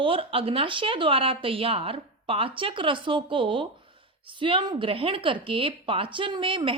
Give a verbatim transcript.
और अग्नाशय द्वारा तैयार पाचक रसों को स्वयं ग्रहण करके पाचन में